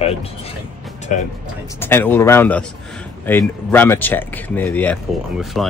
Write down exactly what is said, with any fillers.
ten. It's ten all around us in Ramachek near the airport, and we're flying